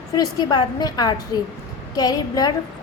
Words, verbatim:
फिर उसके बाद में आर्टरी, कैरी ब्लड